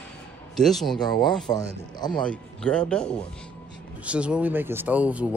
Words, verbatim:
This one got Wi-Fi in it. I'm like, grab that one. Since when we making stoves with